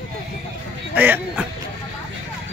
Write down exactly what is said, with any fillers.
Ayan.